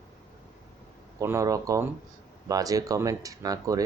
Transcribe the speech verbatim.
কোনো রকম বাজে কমেন্ট না করে